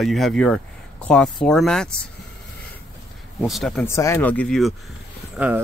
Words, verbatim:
You have your cloth floor mats. We'll step inside and I'll give you uh,